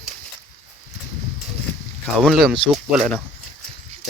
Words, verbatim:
เขามันเริ่มสุกบ่แล้วเนาะ